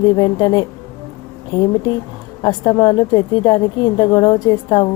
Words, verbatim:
వెంటనే, ఏమిటి అస్తమాను ప్రతిదానికి ఇంత గొడవ చేస్తావు?